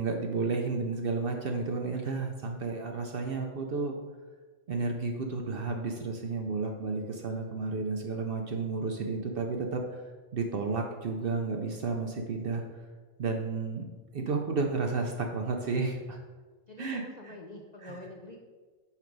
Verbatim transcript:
nggak dibolehin dan segala macam gitu kan, ya udah sampai, eee, rasanya aku tuh energiku tuh udah habis rasanya bolak-balik ke sana kemari dan segala macam ngurusin itu, tapi tetap ditolak juga, nggak bisa, masih pindah dan itu aku udah ngerasa stuck banget sih. Jadi kamu sama ini, pegawai negeri?